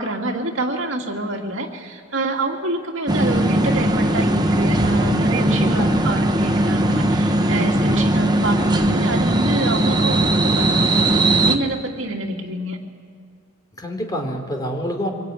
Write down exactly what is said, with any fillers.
பார்க்குறாங்க. அது வந்து தவறா நான் சொல்ல வரல. அ அவங்களுக்குமே வந்து அது ஒரு என்டர்டெயின்மெண்ட்டா இருக்கு. அ நெறைய விஷயங்கள் வந்து பாடம் கேட்குறாங்க. அ சில விஷயங்கள் வந்து பார்க்கும்போது அது வந்து அவங்களுக்கும் ஊக்கமா இருக்கும். நீங்க அத பத்தி என்ன நினைக்கிறீங்க? கண்டிப்பாங்க. இப்ப அது அவங்களுக்கும்